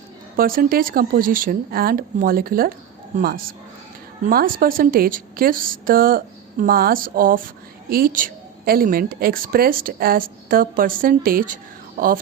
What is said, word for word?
percentage composition and molecular mass. Mass percentage gives the mass of each element expressed as the percentage of